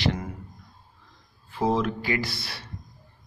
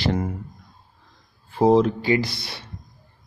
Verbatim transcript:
for kids